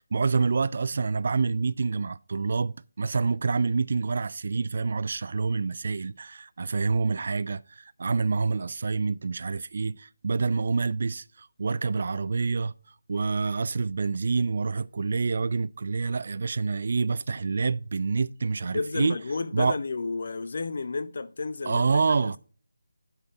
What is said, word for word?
معظم الوقت اصلا انا بعمل ميتنج مع الطلاب، مثلا ممكن اعمل ميتنج وانا على السرير، فاهم، اقعد اشرح لهم المسائل، افهمهم الحاجه، اعمل معاهم الاساينمنت مش عارف ايه، بدل ما اقوم البس واركب العربيه واصرف بنزين واروح الكليه واجي من الكليه. لا يا باشا، انا ايه، بفتح اللاب بالنت مش عارف تبذل ايه. مجهود بقى بدني و- وذهني ان انت بتنزل من بيتك. اه